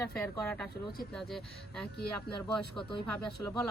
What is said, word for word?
fair করাটা আসলে উচিত না যে কি আপনার বয়স কত ওইভাবে আসলে বলা